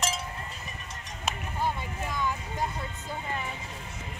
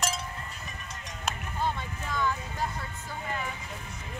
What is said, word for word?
Oh my god, that hurts so bad.